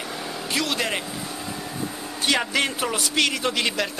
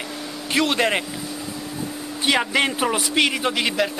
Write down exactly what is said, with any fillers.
chiudere chi ha dentro lo spirito di libertà.